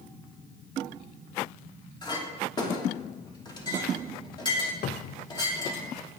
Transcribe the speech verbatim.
(no speech)